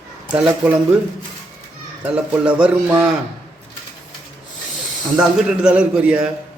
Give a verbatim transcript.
தலை குழம்பு தலை பொல்ல வருமா அந்த அங்கிட்டு ரெண்டு தலை இருக்கு வரியா